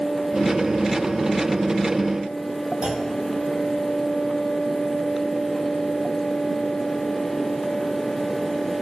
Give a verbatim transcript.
(no speech)